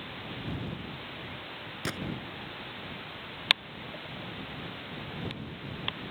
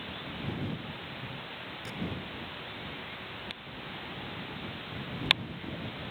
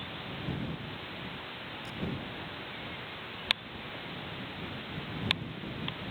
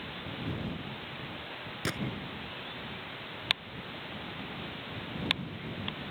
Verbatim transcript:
(no speech)